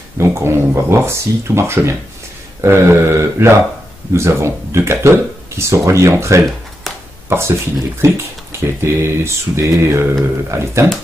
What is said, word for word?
Donc on va voir si tout marche bien. Euh, là, nous avons deux cathodes qui sont reliées entre elles par ce fil électrique qui a été soudé euh, à l'étain.